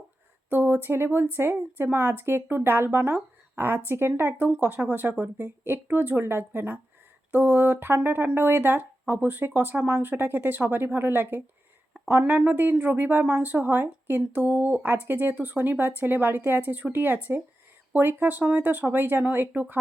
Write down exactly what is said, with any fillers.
তো ছেলে বলছে যে, "মা আজকে একটু ডাল বানাও আর চিকেনটা একদম কষা, কষা করবে। একটুও ঝোল লাগবে না।" তো ঠান্ডা, ঠান্ডা ওয়েদার অবশ্যই কষা মাংসটা খেতে সবারই ভালো লাগে। অন্যান্য দিন রবিবার মাংস হয়, কিন্তু আজকে যেহেতু শনিবার ছেলে বাড়িতে আছে, ছুটি আছে। পরীক্ষার সময় তো সবাই যেন একটু খা